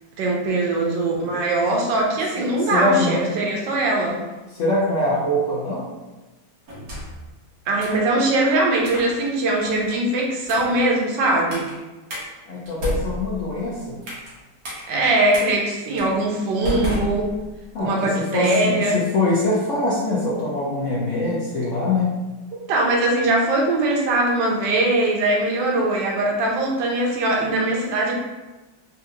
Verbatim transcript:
Tem um período maior, só que assim, não dá o chefe, Será, seria só ela. será que não é a roupa, não? Ai, mas é um cheiro realmente, eu já senti, é um cheiro de infecção mesmo, sabe? Ah, então deve ser alguma doença. É, creio que sim, algum fungo, Ah, uma porque se fosse, se bactéria. for isso é fácil, né? Só tomar algum remédio, sei lá, né? Então, mas assim, já foi conversado uma vez, aí melhorou, e agora tá voltando, e assim, ó, e na minha cidade